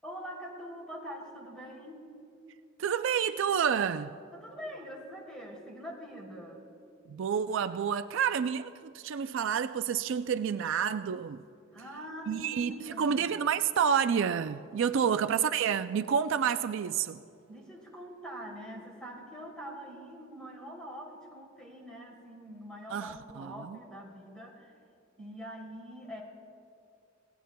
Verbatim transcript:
Olá, Catu, boa tarde, tudo bem? Tudo bem, e tu? Tá tudo bem, graças a Deus, seguindo a vida. Boa, boa. Cara, eu me lembro que tu tinha me falado que vocês tinham terminado Ah, e tu ficou me sim. devendo uma história. E eu tô louca pra saber. Me conta mais sobre isso. Deixa eu te contar, né? Você sabe que eu tava aí no maior love, te contei, né? Assim, no maior love, Aham. love da vida. E aí, é,